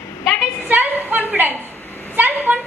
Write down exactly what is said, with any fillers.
That is self-confidence. Self-confidence